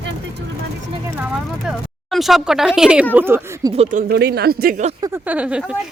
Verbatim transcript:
চুল বাঁধিস না কেন আমার মতো? সব কটা বোতল বোতল ধরেই নামছে গো।